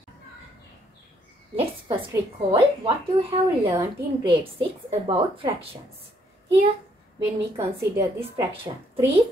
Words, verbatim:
Let's first recall what you have learnt in grade six about fractions. Here, when we consider this fraction, three